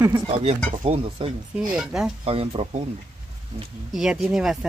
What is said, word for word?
Está bien profundo, señor. Sí, ¿verdad? Está bien profundo. Uh-huh. Y ya tiene bastante.